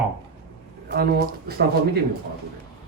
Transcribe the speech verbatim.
あのスタンプを見てみようかなと。